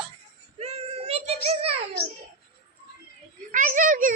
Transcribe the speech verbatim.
मी किती झालो